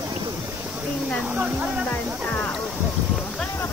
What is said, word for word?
Tingnan mo yung daming tao.